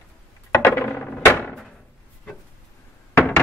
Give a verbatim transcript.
(no speech)